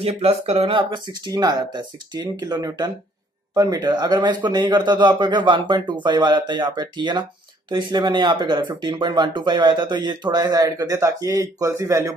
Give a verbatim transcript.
ये प्लस करोगे ना आपका सिक्सटीन आ जाता है, सिक्सटीन किलो न्यूटन पर मीटर। अगर मैं इसको नहीं करता तो आपका क्या वन पॉइंट टू फाइव आ जाता है यहाँ पे, ठीक है ना। तो इसलिए मैंने यहाँ पे करा fifteen point one two five आया था, तो ये थोड़ा ऐसा ऐड कर दिया ताकि ये इक्वल सी वैल्यू